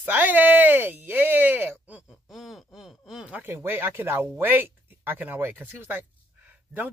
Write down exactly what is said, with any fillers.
excited. Yeah. Mm, mm, mm, mm, mm. I can't wait. I cannot wait. I cannot wait. Because he was like, don't